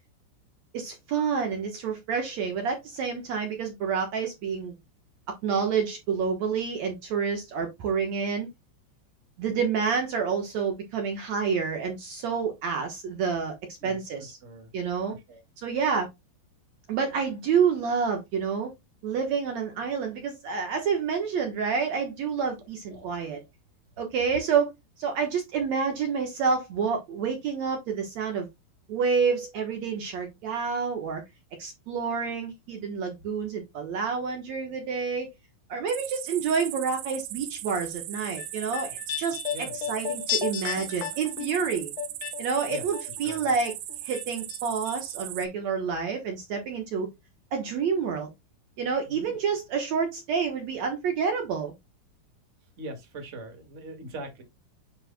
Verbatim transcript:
It's fun and it's refreshing, but at the same time, because Boracay is being acknowledged globally and tourists are pouring in, the demands are also becoming higher, and so as the Yes, for expenses, sure. you know? So, yeah, but I do love, you know, living on an island because, uh, as I've mentioned, right? I do love peace and quiet. Okay, so so I just imagine myself wa- waking up to the sound of waves every day in Siargao, or exploring hidden lagoons in Palawan during the day, or maybe just enjoying Boracay's beach bars at night. You know, it's just Yeah, exciting to imagine. In theory, you know, it yeah, would for feel sure. like hitting pause on regular life and stepping into a dream world. You know, even just a short stay would be unforgettable. Yes, for sure. E- Exactly.